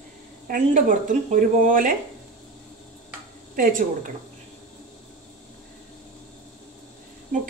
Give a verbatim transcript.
രണ്ട് പുറത്തും ഒരുപോലെ തേച്ച് കൊടുക്കണം. മുക്കി